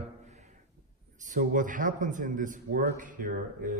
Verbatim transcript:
So what happens in this work here is